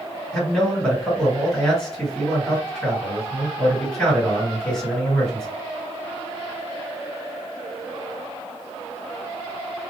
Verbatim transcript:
have known but a couple of old aunts too feeble and healthy to travel with me, or to be counted on in case of any emergency.